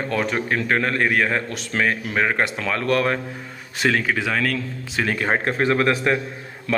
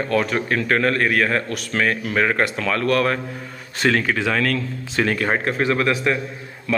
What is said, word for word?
और जो internal area है उसमें मिरर का इस्तेमाल हुआ हुआ है। सीलिंग की डिज़ाइनिंग, सीलिंग की हाइट काफ़ी ज़बरदस्त है।